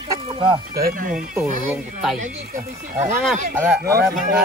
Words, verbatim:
Kayak tolong tay. Ada ada